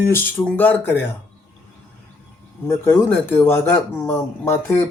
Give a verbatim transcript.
શૃંગાર કર્યા. મેં કહ્યું ને કે વાઘા માથે